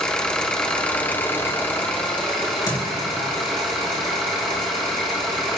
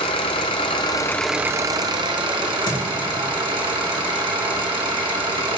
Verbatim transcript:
(no speech)